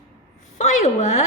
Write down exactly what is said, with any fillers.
Fireworks?